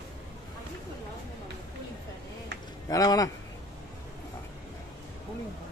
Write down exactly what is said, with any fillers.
வேணாம் வேணாம் cooling fan